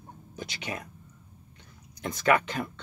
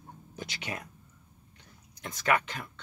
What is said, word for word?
but you can't. And Scott